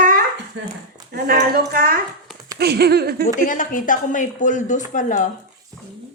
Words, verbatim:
Nanalo ka? Buti nga nakita ko may puldos pala.